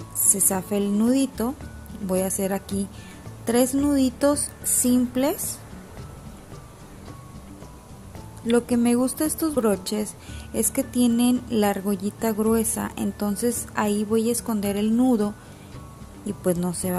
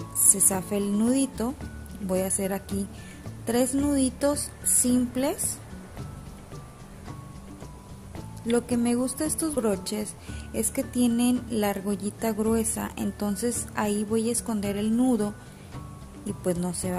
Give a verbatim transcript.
se zafe el nudito. Voy a hacer aquí tres nuditos simples. Lo que me gusta de estos broches es que tienen la argollita gruesa, entonces ahí voy a esconder el nudo y pues no se va